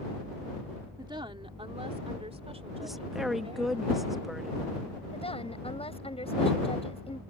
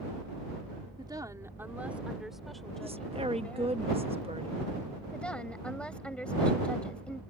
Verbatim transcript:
The done, unless under special judges. This is very good, Missus Burnham. The done, unless under special judges. In